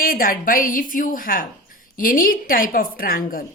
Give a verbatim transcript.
say that by if you have any type of triangle,